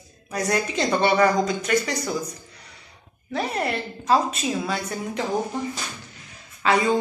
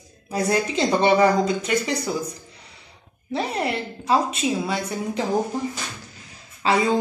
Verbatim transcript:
Mas é pequeno, pra colocar a roupa de três pessoas. Né? É altinho, mas é muita roupa. Aí eu